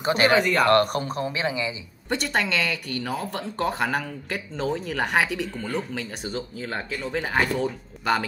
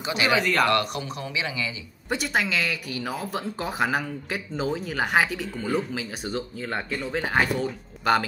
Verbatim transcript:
có thể là gì à? Ờ, không không biết là nghe gì. Với chiếc tai nghe thì nó vẫn có khả năng kết nối như là hai thiết bị cùng một lúc mình đã sử dụng, như là kết nối với lại iPhone và mình